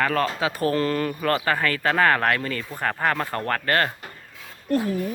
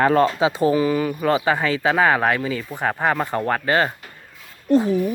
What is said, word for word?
เลาะตะทงเลาะตะไฮตะหน้าหลายมือนี่ผู้ขาผ้ามาเขาวัดเด้ออู้หู